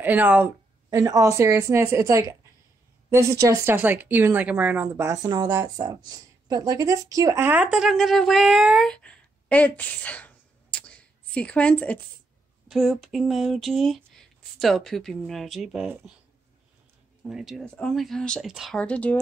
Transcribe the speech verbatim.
in all, in all seriousness, it's like, this is just stuff like, even like I'm wearing on the bus and all that, so. But look at this cute hat that I'm gonna wear. It's sequins. It's poop emoji. It's still a poop emoji, but when I do this, oh my gosh, it's hard to do it.